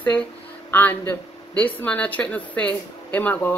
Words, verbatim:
say, and this man I threatened to say him I go